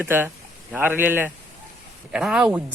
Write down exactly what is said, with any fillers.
ആരുമില്ലല്ലേ എടാ